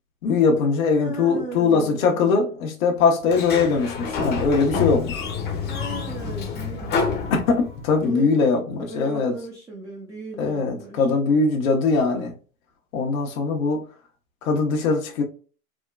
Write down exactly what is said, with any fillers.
Büyü yapınca evin tuğ, Hmm. tuğlası çakılı işte pastaya böreğe dönüşmüş. Yani öyle bir şey olmuş. Tabii büyüyle yapmış. Konuyu Evet. anlamışım ben. Büyüyle Evet. yapmış. Kadın büyücü cadı yani. Ondan sonra bu kadın dışarı çıkıyor.